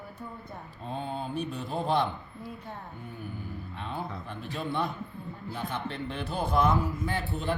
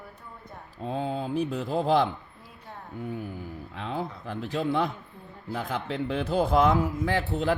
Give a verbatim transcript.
เบอร์โทรจ้ะอ๋อมีเบอร์โทรพร้อมนี่ค่ะอืมเอาท่านผู้ชมเนาะนะครับเป็นเบอร์โทรของแม่ครู